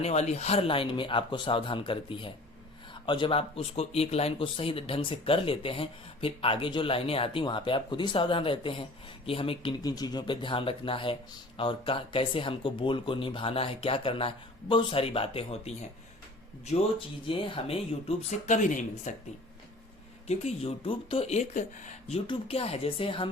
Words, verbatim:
आने वाली हर लाइन में आपको सावधान करती है। और जब आप उसको एक लाइन को सही ढंग से कर लेते हैं, फिर आगे जो लाइनें आती वहाँ पे आप खुद ही सावधान रहते हैं कि हमें किन किन चीज़ों पे ध्यान रखना है और कैसे हमको बोल को निभाना है, क्या करना है। बहुत सारी बातें होती हैं जो चीज़ें हमें यूट्यूब से कभी नहीं मिल सकती, क्योंकि यूट्यूब तो एक यूट्यूब क्या है, जैसे हम